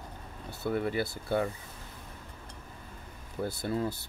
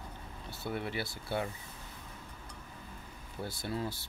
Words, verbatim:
Esto debería secar pues en unos